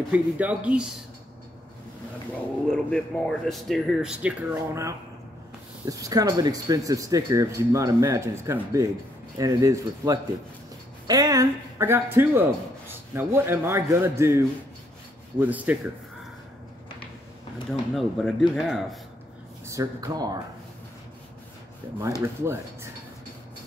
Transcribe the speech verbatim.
Petey doggies. I'd roll a little bit more of this here sticker on out. This was kind of an expensive sticker, as you might imagine. It's kind of big, and it is reflective. And I got two of them. Now, what am I gonna do with a sticker? I don't know, but I do have a certain car that might reflect.